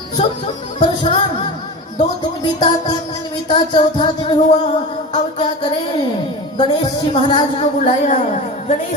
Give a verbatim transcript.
सब परेशान। दो दिन बीता, तीन दिन बीता, चौथा दिन हुआ। अब क्या करें? गणेश जी महाराज को बुलाया। गणेश